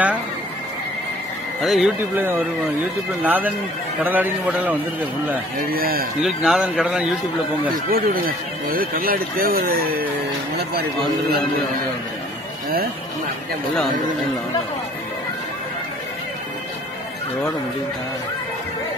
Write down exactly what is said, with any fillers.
அதே யூடியூப்ல ஒரு யூடியூப்ல நாதன் கடலாடின்னு போட்டாலும் வந்திருக்கு ஃபுல்லா. நிகழ்ச்சி நாதன் கடலாடி யூடியூப்ல போங்க, போட்டு விடுங்க. கடலாடி தேவர் மணப்பாறை வந்துருங்க வந்துருங்க எல்லாம் வந்துருங்க. ஓட முடியுதா?